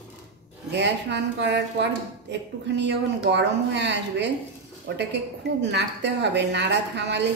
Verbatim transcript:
gas on করার পর একটুখানি যখন গরম হয়ে আসবে ওটাকে খুব নাড়তে হবে, নাড়া থামালে